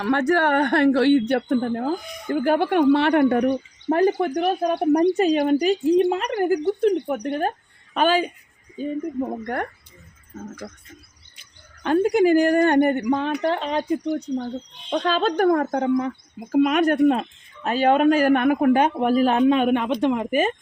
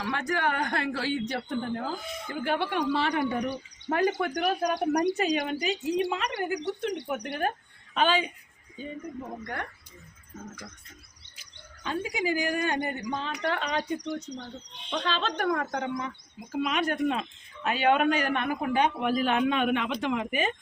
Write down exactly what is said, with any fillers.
మధ్యలో ఇంకో ఇది చెప్తుంటానేమో ఇప్పుడు గబక మాట అంటారు, మళ్ళీ కొద్ది రోజుల తర్వాత మంచి అయ్యామంటే ఈ మాట అనేది గుర్తుండిపోద్ది కదా. అలా ఏంటి మొగ్గ అందుకే నేను ఏదైనా అనేది మాట ఆచితూచి మాట. ఒక అబద్ధం ఆడతారమ్మా, ఒక మాట చెప్తున్నాం, ఎవరన్నా ఏదైనా అనకుండా వాళ్ళు ఇలా అన్నారు నా అబద్ధం ఆడితే